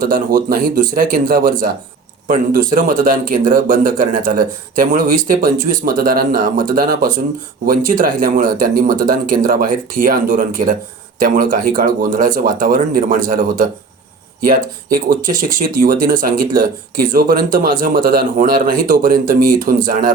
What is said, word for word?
मतदान होत नाही, दुसऱ्या केंद्रावर जा, पण दुसरं मतदान केंद्र बंद करण्यात आलं. त्यामुळे वीस ते पंचवीस मतदारांना मतदानापासून वंचित राहिल्यामुळं त्यांनी मतदान केंद्राबाहेर ठिय्या आंदोलन केलं. त्यामुळे काही काळ गोंधळाचं वातावरण निर्माण झालं होतं. यात एक उच्च शिक्षित युवतीनं सांगितलं की जोपर्यंत माझं मतदान होणार नाही तोपर्यंत मी इथून जाणार